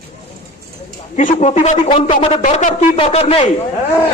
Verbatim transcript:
কিছু প্রতিবাদী কণ্ঠ আমাদের দরকার কি দরকার নেই।